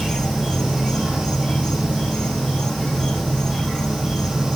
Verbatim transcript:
(no speech)